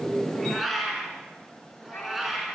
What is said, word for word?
(no speech)